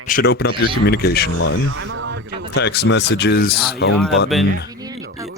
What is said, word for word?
Should open up your communication line. Text messages, phone button.